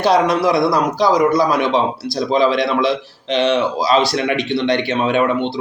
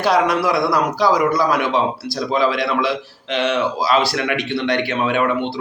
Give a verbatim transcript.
കാരണം എന്ന് പറയുന്നത് നമുക്ക് അവരോടുള്ള മനോഭാവം. ചിലപ്പോൾ അവരെ നമ്മൾ ആവശ്യമില്ലാണ്ട് അടിക്കുന്നുണ്ടായിരിക്കാം, അവരവിടെ മൂത്രം